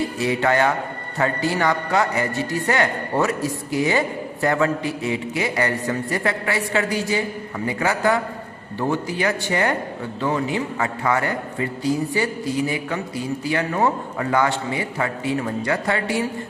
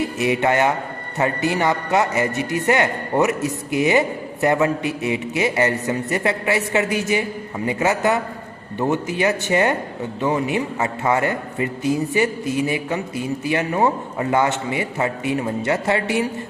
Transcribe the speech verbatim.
Eight आया, thirteen आपका as it is है और इसके सेवेंटी एट के एलसीएम से फैक्टराइज कर दीजिए। हमने करा था दो तिया छः, दो निम अट्ठारह, फिर तीन से तीन एकम तीन तिया नौ और लास्ट में थर्टीन वन जा थर्टीन।